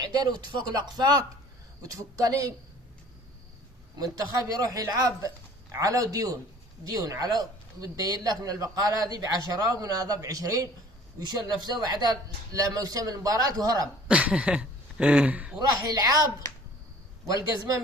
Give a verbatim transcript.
بعدين وتفك الأقفاك وتفك لي منتخب يروح يلعب على ديون ديون على بدين لك من البقالة هذه بعشرة ومن هذا بعشرين ويشيل نفسه بعدها لما يسمى المباراة وهرب وراح يلعب والقزمة